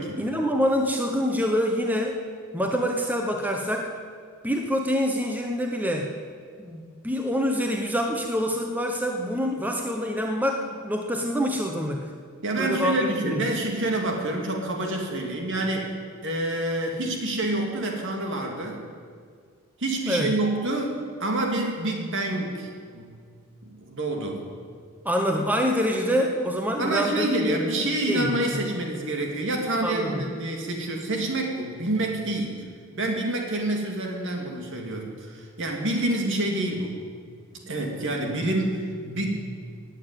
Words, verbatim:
İnanmamanın çılgıncalığı yine matematiksel bakarsak bir protein zincirinde bile bir on üzeri yüz altmış bir olasılık varsa bunun rastgele olduğuna inanmak noktasında mı çılgınlık? Ya ben şöyle düşünüyorum. Ben şifrene bakıyorum. Çok kabaca söyleyeyim. Yani e, hiçbir şey yoktu ve Tanrı vardı. Hiçbir evet. şey yoktu ama bir Big Bang doğdu. Anladım. Aynı derecede o zaman... Ama şey geliyor. Bir şeye inanmayı seçmeniz gerekiyor. Ya Tanrı'yı seçiyor. Seçmek bilmek değil. Ben bilmek kelimesi üzerinden bunu söylüyorum. Yani bildiğimiz bir şey değil bu. Evet, yani bilim bir